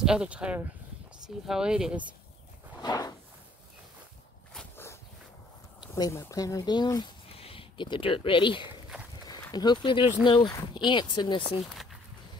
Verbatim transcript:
the other tire. See how it is. Lay my planter down. Get the dirt ready. And hopefully there's no ants in this one.